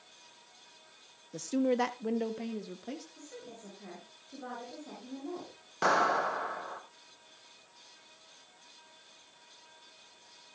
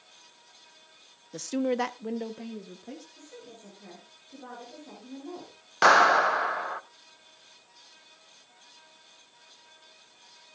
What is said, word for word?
The sooner that window pane is replaced, the sweetness of her to bother to send him a note.